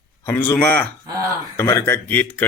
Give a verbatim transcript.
હમઝુમા તમારું કઈક ગીત